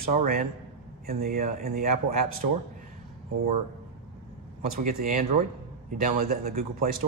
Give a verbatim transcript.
saw ran in the uh, in the Apple App Store, or once we get the Android, you download that in the Google Play Store.